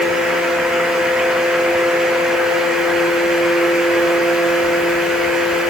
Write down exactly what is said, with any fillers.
(no speech)